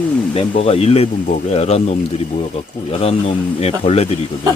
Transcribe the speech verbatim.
멤버가 십일 복에 열한 놈들이 모여갖고 열한 놈의 벌레들이거든.